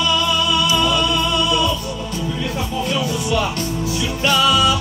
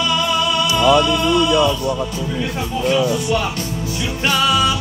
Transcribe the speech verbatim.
Alléluia. Nous les apportons ce soir sur ta